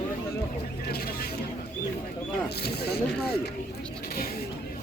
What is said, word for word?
Та не знаю.